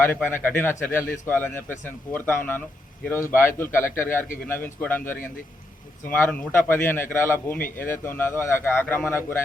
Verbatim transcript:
వారిపైన కఠిన చర్యలు తీసుకోవాలని చెప్పేసి నేను కోరుతా ఉన్నాను. ఈరోజు బాధితులు కలెక్టర్ గారికి విన్నవించుకోవడం జరిగింది. సుమారు నూట పదిహేను ఎకరాల భూమి ఏదైతే ఉన్నదో అది ఆక్రమణకు గురైన